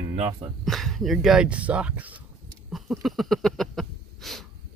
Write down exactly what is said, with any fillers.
Nothing. Your guide sucks.